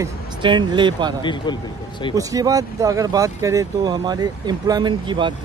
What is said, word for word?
Stand ले पा रहा है। बिल्कुल बिल्कुल सही। उसके बाद अगर बात करें तो हमारे एम्प्लॉयमेंट की बात